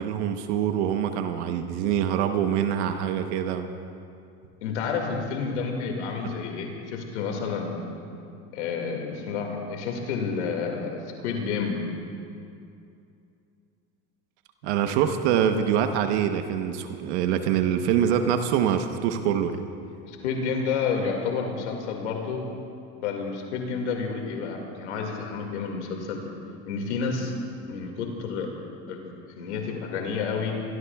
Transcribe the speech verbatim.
بينهم سور وهم كانوا عايزين يهربوا منها، حاجة كده. انت عارف الفيلم ده ممكن يبقى عامل زي ايه؟ شفت مثلا آه بسم الله الرحمن الرحيم، شفت السكويد جيم؟ انا شفت فيديوهات عليه، لكن لكن الفيلم ذات نفسه ما شفتوش كله يعني. سكويد جيم ده يعتبر مسلسل برضه. فالسكويد جيم ده بيقول ايه بقى؟ كانوا عايز يفهمك ايه من المسلسل؟ ان في ناس من كتر ان هي تبقى غنية قوي